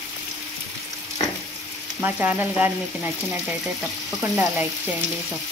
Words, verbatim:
మా ఛానల్ కానీ మీకు నచ్చినట్టయితే తప్పకుండా లైక్ చేయండి.